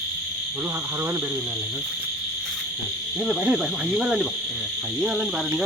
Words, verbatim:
Lu haruan beri nalar. Ini Pak, ini Pak, hayu ngalan nih Pak. Hayu ngalan baru